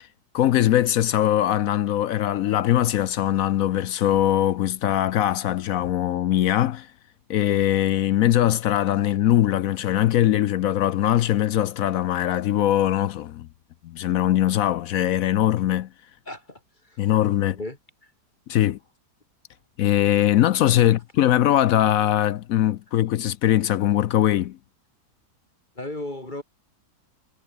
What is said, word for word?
Comunque in Svezia stavo andando, era la prima sera stavo andando verso questa casa, diciamo, mia, e in mezzo alla strada, nel nulla, che non c'era neanche le luci, abbiamo trovato un alce in mezzo alla strada, ma era tipo, non lo so, mi sembrava un dinosauro, cioè era enorme, enorme, Sì. sì. E non so se tu l'hai mai provata, mh, que- questa esperienza con Workaway. L'avevo provato